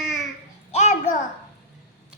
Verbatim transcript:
Ego.